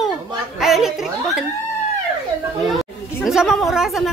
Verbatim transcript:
Ay, electric fan. Sa mamurasan na